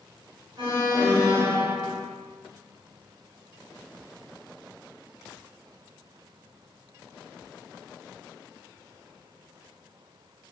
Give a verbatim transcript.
(no speech)